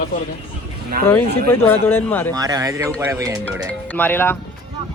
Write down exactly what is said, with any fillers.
પ્રવીણ સિંહ ભાઈ દોડા દોડા મારે મારે હાજર રહેવું પડે ભાઈ એની જોડે મારેલા